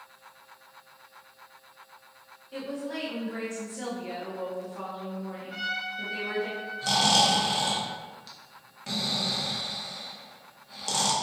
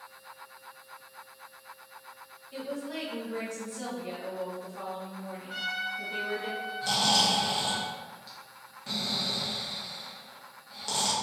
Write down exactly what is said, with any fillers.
It was late when Grace and Sylvia awoke the following morning, but they were